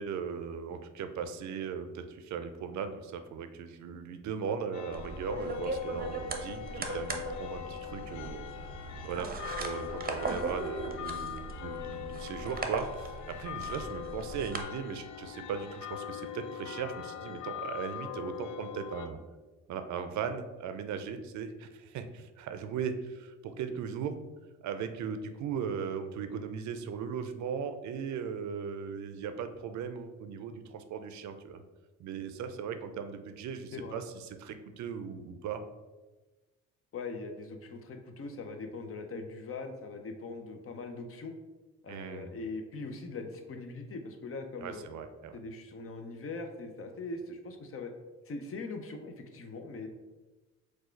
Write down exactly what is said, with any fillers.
heu, en tout cas passer, heu, peut-être lui faire les promenades, donc ça faudrait que je lui demande à la rigueur, heu, voir ce qu'elle en dit, quitte à lui prendre un petit truc, heu, voilà, pour, heu, quand on reviendra de de de du séjour, quoi. Après, là, je me pensais à une idée, mais je je sais pas du tout, je pense que c'est peut-être très cher. Je me suis dit: «Mais attends, à la limite, autant prendre peut-être un voilà, un van aménagé, tu sais, à louer pour quelques jours avec, heu, du coup, heu, on peut économiser sur le logement et heu, il y a pas de problème au au niveau du transport du chien», tu vois? Mais ça, c'est vrai qu'en termes de budget, je C'est sais pas vrai. si c'est très coûteux ou ou pas. Ouais, il y a des options très coûteuses, ça va dépendre de la taille du van, ça va dépendre de pas mal d'options, heu Mmh. et puis aussi de la disponibilité parce que là, comme, Ouais, heu, c'est vrai, ouais. c'est des ch on est en hiver, c'est c'est assez c'est je pense que ça va c'est c'est une option effectivement, mais